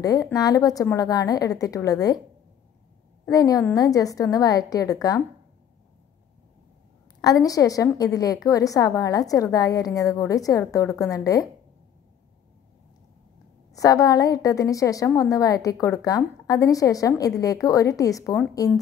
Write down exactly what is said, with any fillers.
നാല് പച്ചമുളകാണ് എടുത്തിട്ടുള്ളത്. ഇതിനി ഒന്ന് ജസ്റ്റ് ഒന്ന് വഴറ്റിയെടുക്കാം. അതിനുശേഷം ഇതിലേക്ക് ഒരു സവാള ചെറുതായി അരിഞ്ഞത് കൂടി ചേർത്ത് കൊടുക്കുന്നുണ്ട്. സവാള ഇട്ടതിന് ശേഷം ഒന്ന് വഴറ്റി കൊടുക്കാം. അതിനുശേഷം ഇതിലേക്ക് ഒരു ടീസ്പൂൺ ഇഞ്ചി